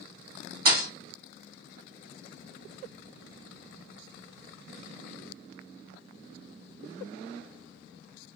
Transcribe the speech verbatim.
(no speech)